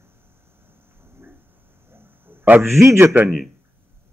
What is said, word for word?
А видят они